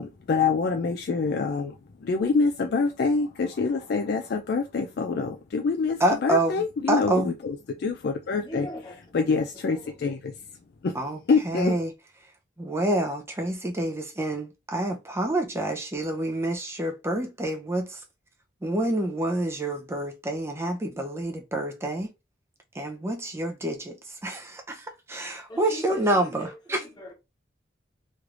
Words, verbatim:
But I want to make sure, um, did we miss a birthday? Because Sheila said that's her birthday photo. Did we miss uh -oh. a birthday? You know uh -oh. what we're supposed to do for the birthday. Yeah. But yes, Tracy Davis. Okay. Well, Tracy Davis, and I apologize, Sheila. We missed your birthday. What's when was your birthday? And happy belated birthday. And what's your digits? What's your number?